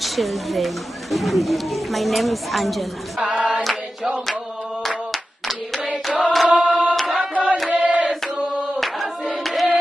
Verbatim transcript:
children. My name is Angela.